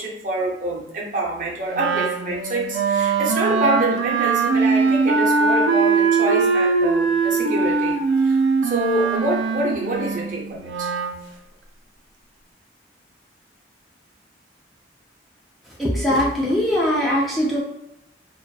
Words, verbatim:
for um, empowerment or upliftment. So it's it's not about the dependence, but I think it is more about the choice and the, the security. So what what do you what is your take on it? Exactly. I actually do